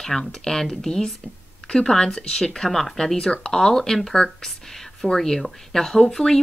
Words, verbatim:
count, and these coupons should come off. Now these are all in perks for you. Now hopefully you